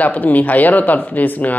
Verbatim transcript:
dapat mi higher authorities nga